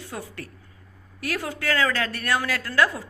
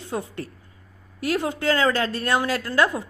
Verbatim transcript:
Fifty. ഈ ഫിഫ്റ്റിയാണ് ഇവിടെ ഡിനോമിനേറ്ററിൻ്റെ fifty.